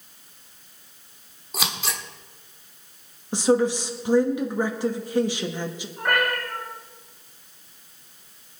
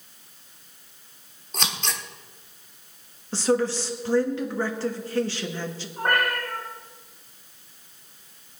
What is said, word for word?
A sort of splendid rectification had just...